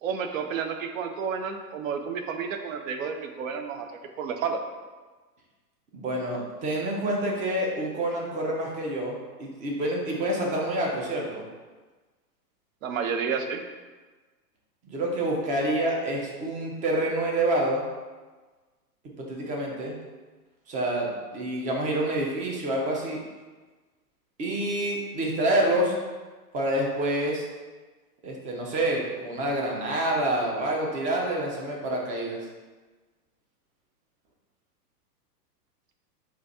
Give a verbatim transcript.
o me quedo peleando aquí con el Covenant, o me voy con mi familia con el riesgo de que el Covenant nos ataque por la espalda. Bueno, ten en cuenta que un Covenant corre más que yo y, y, puede, y puede saltar muy alto, ¿cierto? La mayoría sí. Yo lo que buscaría es un terreno elevado, hipotéticamente, o sea, digamos ir a un edificio o algo así, y distraerlos para después, este, no sé, una granada o algo, tirarle y lanzarme paracaídas.